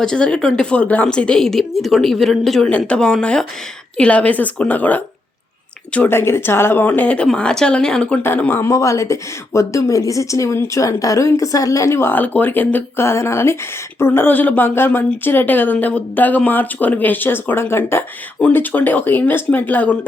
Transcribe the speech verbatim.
వచ్చేసరికి twenty four grams ఇదే ఇది ఇదిగోండి. ఇవి రెండు చూడండి ఎంత బాగున్నాయో. ఇలా వేసేసుకున్నా కూడా చూడడానికి అయితే చాలా బాగుంది. నేనైతే మార్చాలని అనుకుంటాను. మా అమ్మ వాళ్ళైతే వద్దు మేము తీసి ఇచ్చి ఉంచు అంటారు. ఇంకా సర్లే అని వాళ్ళ కోరిక ఎందుకు కాదనాలని. ఇప్పుడున్న రోజుల్లో బంగారు మంచి రేటే కదండి. ముద్దాగా మార్చుకొని వేస్ట్ చేసుకోవడం కంటే ఉండించుకుంటే ఒక ఇన్వెస్ట్మెంట్ లాగా ఉంటుంది.